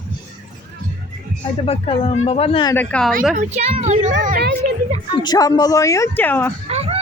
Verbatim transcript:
Hadi bakalım. Baba nerede kaldı? Ay, uçan balon. Uçan balon yok ki ama.